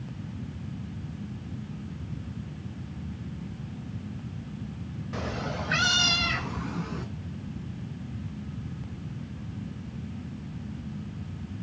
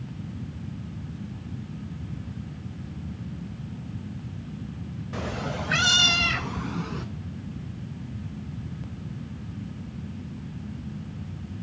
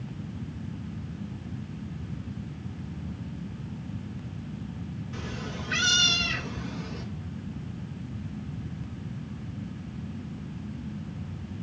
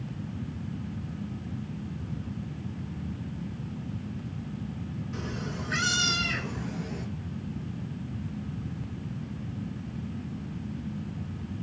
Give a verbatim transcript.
(no speech)